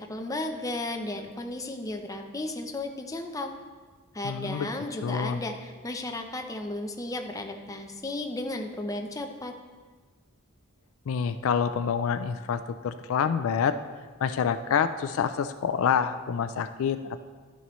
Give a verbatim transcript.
daftar lembaga, dan kondisi geografis yang sulit dijangkau. Hmm, Kadang juga begitu. ada masyarakat yang belum siap beradaptasi dengan perubahan cepat. Nih, kalau pembangunan infrastruktur terlambat, masyarakat susah akses sekolah, rumah sakit,